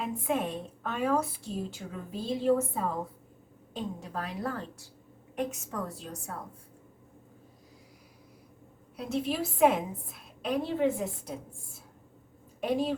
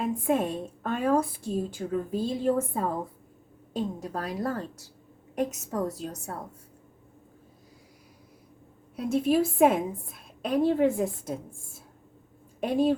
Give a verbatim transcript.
and say, I ask you to reveal yourself in divine light. Expose yourself. And if you sense any resistance, any